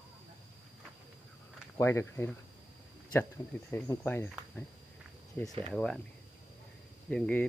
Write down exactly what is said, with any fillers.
Quay được thấy đâu, chặt không thì thấy không quay được. Đấy. Chia sẻ các bạn những cái